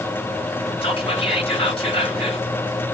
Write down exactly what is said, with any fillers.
Top twenty-eight about two hours.